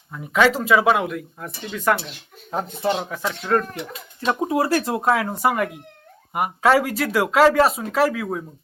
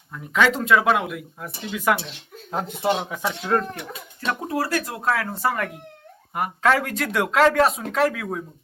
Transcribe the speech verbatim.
आणि काय तुमच्याकडे बनवलंय आज ते बी सांगा. आमची स्वरा काय सारखी रडते, तिला कुठवर द्यायचं काय आणून सांगा की. हा काय बी जिद्द काय बी असून काय बी होय मग.